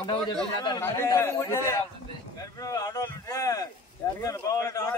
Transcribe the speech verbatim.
ఆడవాళ్ళు